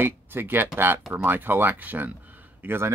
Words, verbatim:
to get that for my collection, because I know